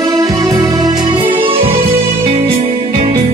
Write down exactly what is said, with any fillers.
(no speech)